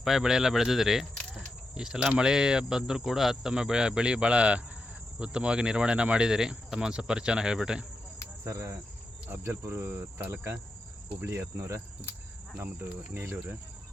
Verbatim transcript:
Papaya ಬೆಳೆ ಎಲ್ಲ ಬೆಳೆದಿದ್ರಿ. ಇಷ್ಟೆಲ್ಲ ಮಳೆ ಬಂದರೂ ಕೂಡ ತಮ್ಮ ಬೆಳೆ ಬೆಳೆ ಭಾಳ ಉತ್ತಮವಾಗಿ ನಿರ್ವಹಣೆನ ಮಾಡಿದಿರಿ. ತಮ್ಮ ಒಂದು ಸ್ವಲ್ಪ ಪರಿಚಯನ ಹೇಳಿಬಿಟ್ರಿ ಸರ್. ಅಫ್ಜಲ್ಪುರ ತಾಲೂಕು, ಹುಬ್ಳಿ ಹತ್ನೂರು, ನಮ್ಮದು ನೀಲೂರು.